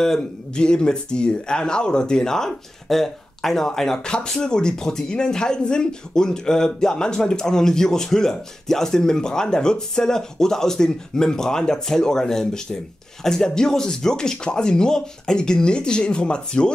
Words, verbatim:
äh, wie eben jetzt die R N A oder D N A, äh, Einer, einer Kapsel, wo die Proteine enthalten sind, und äh, ja, manchmal gibt es auch noch eine Virushülle, die aus den Membranen der Wirtszelle oder aus den Membranen der Zellorganellen bestehen. Also der Virus ist wirklich quasi nur eine genetische Information,